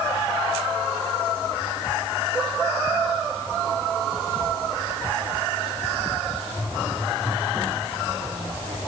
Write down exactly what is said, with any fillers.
(no speech)